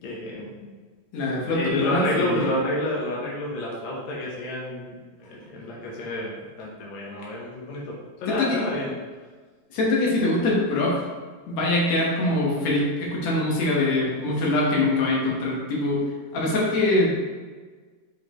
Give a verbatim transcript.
La de flauta, Eh, los ¿verdad? arreglos, los Sí. arreglos, los arreglos de la flauta que hacían eh, en las canciones eran bastante buenos, es muy bonito. Suena, Siento suena que, bien. siento que si te gusta el prog, vaya a quedar como feliz escuchando música de muchos lados que nunca vaya a encontrar. Tipo, a pesar que